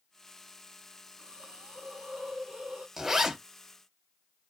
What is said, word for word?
(no speech)